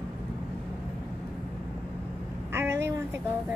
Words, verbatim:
I really want to go there.